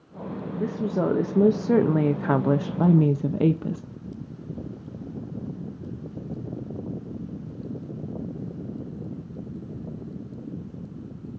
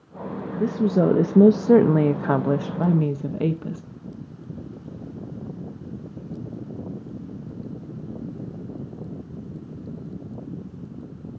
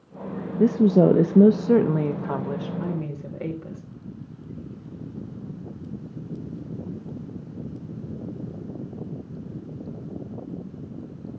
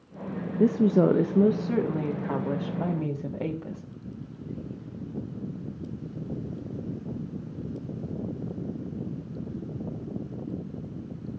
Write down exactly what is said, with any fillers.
This result is most certainly accomplished by means of apis.